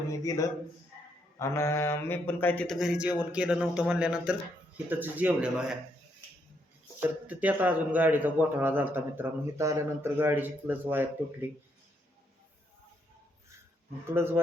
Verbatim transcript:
मी दिलं आणि मी पण काय तिथं घरी जेवण केलं नव्हतं म्हणल्यानंतर इथंच जेवलेलो आहे. तर त्यात अजून गाडीचा घोटाळा झाला मित्रांनो. इथं आल्यानंतर गाडीची क्लच वायर तुटली. Clutch wire